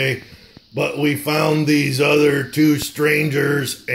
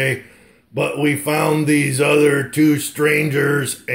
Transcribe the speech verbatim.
But we found these other two strangers